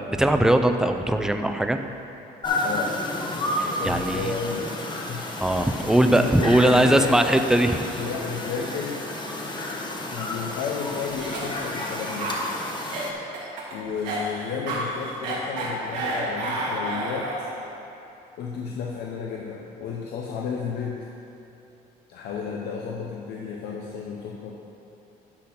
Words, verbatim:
بتلعب رياضة انت او بتروح جيم او حاجة؟ يعني اه قول بقى، قول، انا عايز اسمع الحتة دي. قلت مش نافع ان انا اجيبها، قلت خلاص هعملها في البيت، احاول ابدا اظبط الدنيا فاهم، استخدم تورته